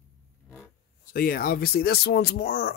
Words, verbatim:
So yeah, obviously this one's more